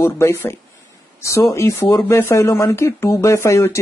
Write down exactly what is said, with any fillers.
Four by five. So ఈ four by five లో మనకి టూ బై ఫైవ్ వచ్చే